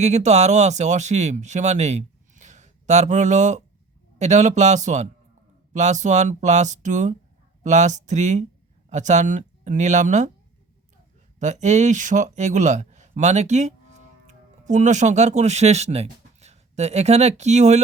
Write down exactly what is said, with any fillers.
কিন্তু আরও আছে, অসীম, সীমা নেই। তারপর হলো এটা হলো plus one, plus one, plus two, plus three, আচ্ছা নিলাম না। তা এই এগুলা মানে কি পূর্ণ সংখ্যার কোনো শেষ নেই। তো এখানে কি হইল